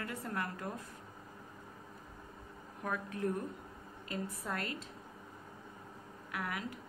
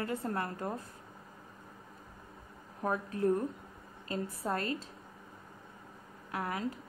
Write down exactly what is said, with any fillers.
Tremendous amount of hot glue inside and